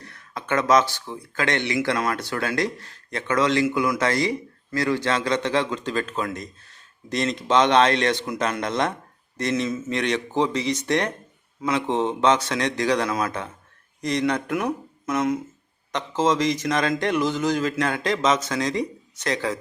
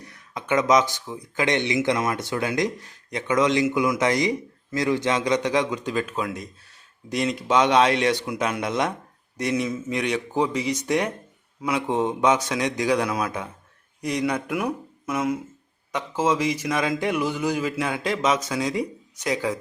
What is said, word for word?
అక్కడ బాక్స్కు ఇక్కడే లింక్ అన్నమాట. చూడండి, ఎక్కడో లింకులు ఉంటాయి, మీరు జాగ్రత్తగా గుర్తుపెట్టుకోండి. దీనికి బాగా ఆయిల్ వేసుకుంటాండల్లా. దీన్ని మీరు ఎక్కువ బిగిస్తే మనకు బాక్స్ అనేది దిగదనమాట. ఈ నట్టును మనం తక్కువ బిగించినారంటే, లూజ్ లూజ్ పెట్టినారంటే బాక్స్ అనేది షేక్ అవుతుంది.